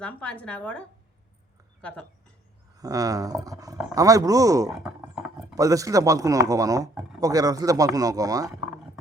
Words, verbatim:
సంపాదించినా కూడా కథం. అమ్మా ఇప్పుడు పది లక్షలు సంపాదించుకున్నాం అనుకో, మనం ఒక ఇరవై లక్షలు సంపాదించుకున్నాం అనుకోమా,